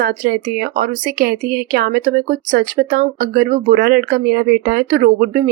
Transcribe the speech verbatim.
साथ रहती है और उसे कहती है क्या मैं तुम्हें कुछ सच बताऊं, अगर वो बुरा लड़का मेरा बेटा है तो रोबोट भी